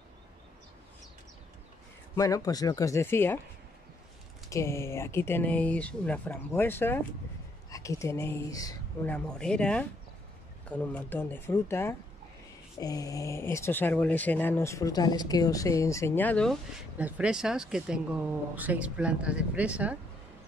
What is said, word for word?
Bueno, pues lo que os decía, que aquí tenéis una frambuesa, aquí tenéis una morera con un montón de fruta, eh, estos árboles enanos frutales que os he enseñado, las fresas, que tengo seis plantas de fresa,